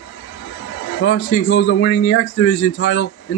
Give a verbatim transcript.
Boxing Clubs are winning the X Division title in